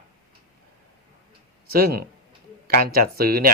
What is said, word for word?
ซึ่งการจัดซื้อเนี่ย